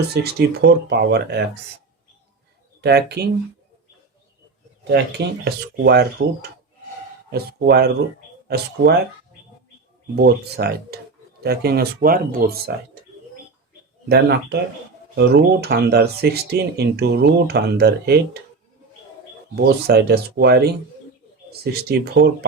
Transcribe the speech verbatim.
sixty-four power x, taking taking a square root a square root a square both side, taking a square both side. Then after root under sixteen into root under eight, both sides squaring, sixty-four